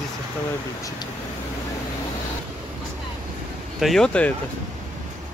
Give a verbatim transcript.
Здесь автомобильчики. Тойота это?